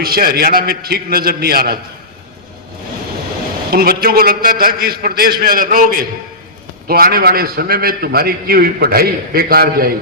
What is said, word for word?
विषय हरियाणा में ठीक नजर नहीं आ रहा था। उन बच्चों को लगता था कि इस प्रदेश में अगर रहोगे तो आने वाले समय में तुम्हारी की हुई पढ़ाई बेकार जाएगी।